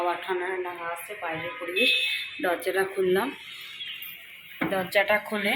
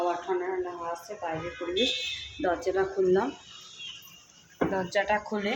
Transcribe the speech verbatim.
আবার ঠান্ডা ঠান্ডা হাওয়া আসছে, বাইরের পরিবেশ। দরজাটা খুললাম, দরজাটা খুলে